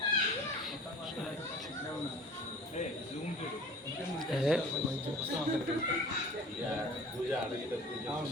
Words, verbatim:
ఏ